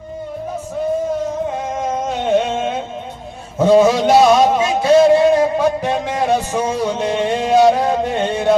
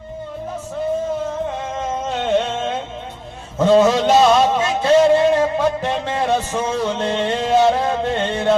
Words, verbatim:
रोला की किरण पत में रसूल अरब